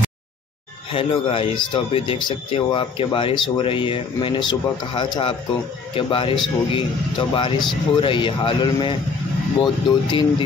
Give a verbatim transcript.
Hello guys, तो अभी देख सकते हो आपके बारिश हो रही है। मैंने सुबह कहा था आपको कि बारिश होगी, तो बारिश हो रही है। हाल में बहुत दो तीन दिन